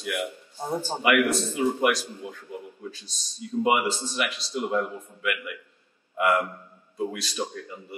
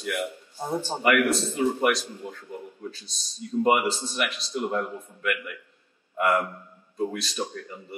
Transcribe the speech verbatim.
Yeah. Oh, that's I, this is the replacement washer bottle, which is, you can buy this. This is actually still available from Bentley, um, but we stock it under